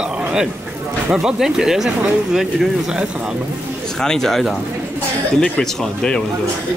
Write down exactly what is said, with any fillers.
Oh, nee. Maar wat denk je? Jij zegt wel dat jullie ons uitgaan halen. Ze gaan niet eruit halen. De liquids gewoon, deo en zo.